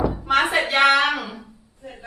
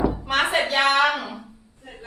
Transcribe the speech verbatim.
มาเสร็จยัง